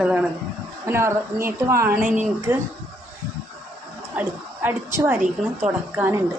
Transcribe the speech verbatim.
അതാണ് പിന്നെ ഉറങ്ങിയിട്ട് വേണം എനിക്ക് അടി അടിച്ചു വാരിക്കണം തുടക്കാനുണ്ട്.